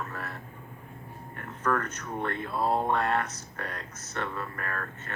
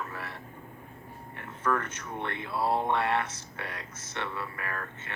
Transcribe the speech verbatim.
and virtually all aspects of American